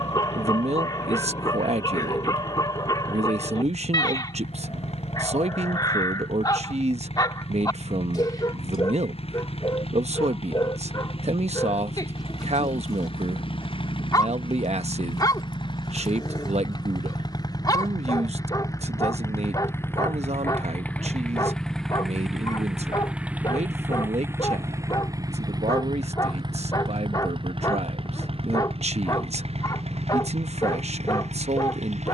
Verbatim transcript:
The milk is coagulated with a solution of gypsum, soybean curd, or cheese made from the milk of soybeans, semi-soft, cow's milker, mildly acid, shaped like Gouda, term used to designate Parmesan-type cheese made in winter, made from Lake Chad to the Barbary States by Berber tribes. Milk cheese, eaten fresh and sold in